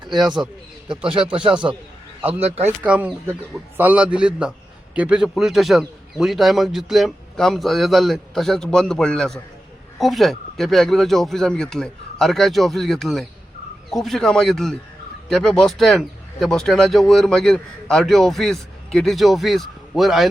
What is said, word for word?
हे आसात ते तशे तशे आसात. अजून कांयच काम चालना दिलीच ना. केपेंचे पुलीस स्टेशन म्हज्या टायमाक जितलें काम हें जाल्लें तशेंच बंद पडलें आसा. खुबशे केपें एग्रीकल्चर ऑफिस आमी घेतलें, आर्कायवचें ऑफिस घेतलें, खुबशीं कामां घेतलीं. केपें बस स्टँड, त्या बस स्टँडाच्या वयर मागीर R T O office, केटीचे office, वयर आय